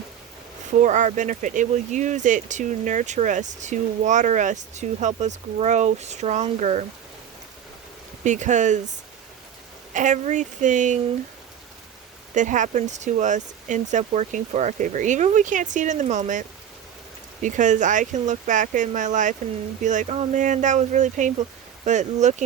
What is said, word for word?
for our benefit. It will use it to nurture us, to water us, to help us grow stronger. Because everything that happens to us ends up working for our favor. Even if we can't see it in the moment. Because I can look back in my life and be like, oh man, that was really painful. But looking